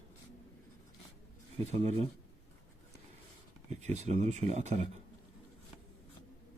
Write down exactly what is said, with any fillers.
fetaları ve kesraları şöyle atarak